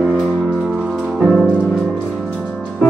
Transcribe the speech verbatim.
(no speech)